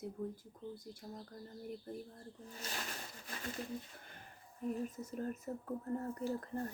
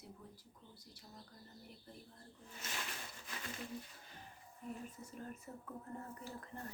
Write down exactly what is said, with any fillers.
ते बोल चुका हूँ, उसे क्षमा करना। मेरे परिवार को, मेरे ससुराल सबको बना के रखना है।